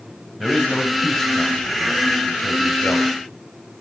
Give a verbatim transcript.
There is no peace now, as a result.